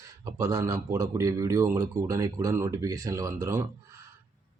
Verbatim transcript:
அப்போ தான் நான் போடக்கூடிய வீடியோ உங்களுக்கு உடனேக்குடன் நோட்டிஃபிகேஷனில் வந்துடும்.